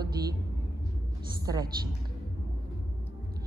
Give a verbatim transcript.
di stretching.